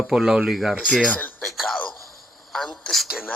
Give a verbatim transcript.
por la oligarquía. Es el pecado. Antes que nada.